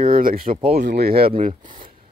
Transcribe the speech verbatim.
Here they supposedly had me